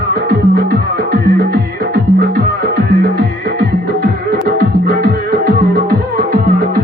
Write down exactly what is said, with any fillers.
(no speech)